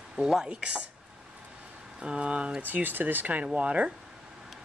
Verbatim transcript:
likes. Uh, it's used to this kind of water.